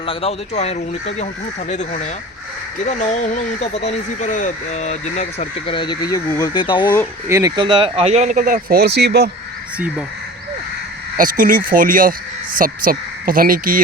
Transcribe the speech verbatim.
लगता वो आए रू निकलती हम थोड़ा थले दिखाने ਇਹਦਾ ਨਾਂ ਹੁਣ ਉਹ ਤਾਂ ਪਤਾ ਨਹੀਂ ਸੀ ਪਰ ਜਿੰਨਾ ਕੁ ਸਰਚ ਕਰਿਆ ਜੇ ਕਹੀਏ ਗੂਗਲ ਤੇ ਤਾਂ ਉਹ ਇਹ ਨਿਕਲਦਾ ਆਹੀ ਵਾਲਾ ਨਿਕਲਦਾ ਫੋਰ ਸੀਬਾ ਸੀਬਾ ਐਸਕੂਲੀਫੋਲੀਆ ਸਬ ਸਬ ਪਤਾ ਨਹੀਂ ਕੀ